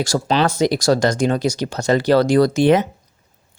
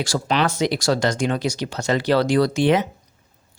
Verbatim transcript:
एक सौ पाँच से एक सौ दस दिनों की इसकी फसल की अवधि होती है।